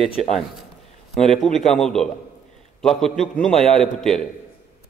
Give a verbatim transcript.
zece ani. În Republica Moldova, Plahotniuc nu mai are putere.